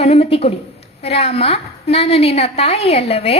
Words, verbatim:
ಅನುಮತಿ ಕೊಡಿ. ರಾಮ, ನಾನು ನಿನ್ನ ತಾಯಿ ಅಲ್ಲವೇ?